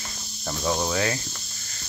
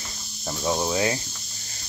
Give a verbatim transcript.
Comes all the way.